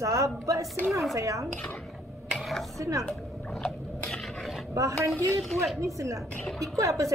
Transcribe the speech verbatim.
Sabar, senang sayang. Senang. Bahan dia buat ni senang. Ikut apa